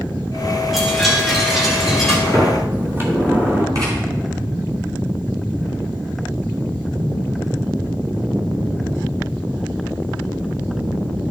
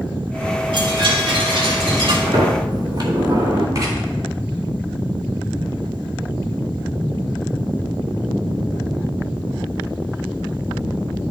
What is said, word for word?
(no speech)